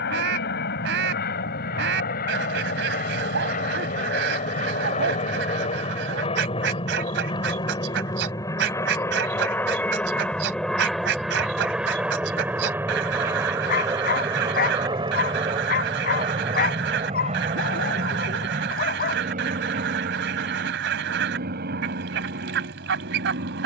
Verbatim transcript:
(no speech)